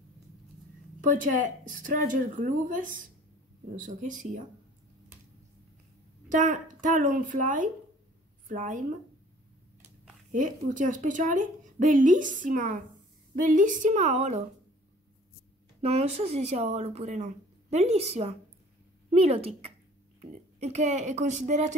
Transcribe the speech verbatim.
Poi c'è Stranger Grooves, non so che sia. Ta Talonfly, Flame. E ultima speciale, bellissima, bellissima Holo. No, non so se sia Holo oppure no. Bellissima. Milotic, che è considerato